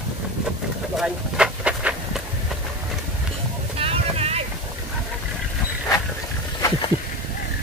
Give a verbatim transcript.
Rồi.